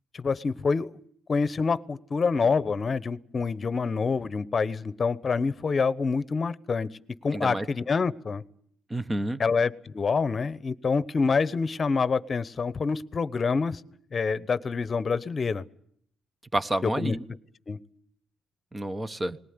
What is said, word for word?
Tipo assim, foi conhecer uma cultura nova, não é, de um um idioma novo, de um país, então pra mim foi algo muito marcante. E como Ainda a mais criança, uhum. ela é visual, né, então o que mais me chamava a atenção foram os programas, eh, da televisão brasileira. Que Que eu passavam ali. comecei a assistir. Nossa.